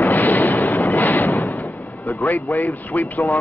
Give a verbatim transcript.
The great wave sweeps along